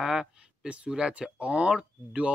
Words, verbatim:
به صورت آرد